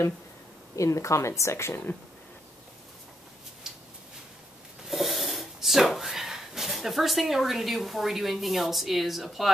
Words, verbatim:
in the comments section. So, the first thing that we're going to do before we do anything else is apply